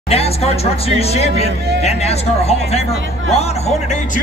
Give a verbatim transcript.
NASCAR Truck Series champion and NASCAR Hall of Famer Ron Hornaday Junior